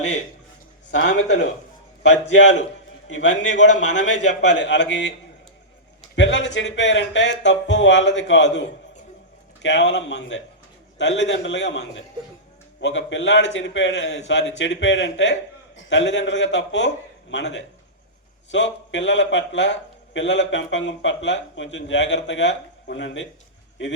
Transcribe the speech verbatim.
సామెతలు, పద్యాలు ఇవన్నీ కూడా మనమే చెప్పాలి. వాళ్ళకి పిల్లలు చెడిపోయారంటే తప్పు వాళ్ళది కాదు, కేవలం మందే, తల్లిదండ్రులుగా మందే. ఒక పిల్లాడు చనిపోయాడు సారీ చెడిపోయాడంటే తల్లిదండ్రులుగా తప్పు మనదే. సో పిల్లల పట్ల, పిల్లల పెంపకం పట్ల కొంచెం జాగ్రత్తగా ఉండండి.